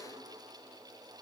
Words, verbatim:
(no speech)